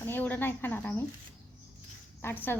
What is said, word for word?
पण एवढं नाही खाणार आम्ही, आठ सात